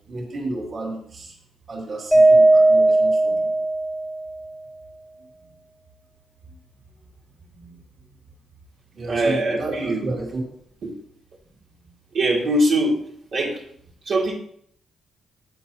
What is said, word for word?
maintain your values as you are seeking acknowledgement from people. Yeah, so I, I that, that's feel what I think. yeah, bro. So like something